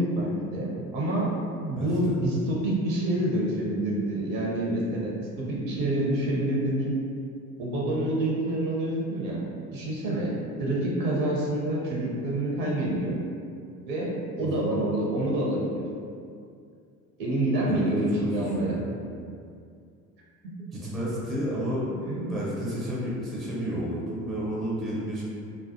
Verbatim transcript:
belki de. Ama Belki de. bu distopik bir şeye de dökülebilirdi. Yani mesela distopik bir şeye dönüşebilir dediğim, o babanın o duygularını alıyorsun ya. Düşünsene, trafik kazasında çocuklarını kaybediyor ve o da var orada, onu da alabiliyorsun. Elin gider miydi öyle bir şeyi Alabilir. almaya? Gitmezdi ama belki de seçemi seçemiyor olurdum ve onu diyelim